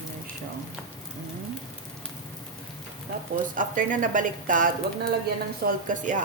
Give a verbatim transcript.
Ayan siya. Mm. Tapos, after na nabaliktad, wag na lagyan ng salt kasi